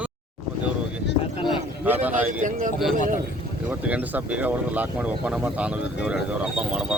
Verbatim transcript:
ಇವತ್ತು ಗಂಡಸ ಬೇಗ ಹೊಡೆದು ಲಾಕ್ ಮಾಡಿ ಒಪ್ಪನ ಮತ್ತು ತಾನು ದೇವ್ರು ಹೇಳಿದವ್ರು ಹಬ್ಬ ಮಾಡಬಾರ್ದು.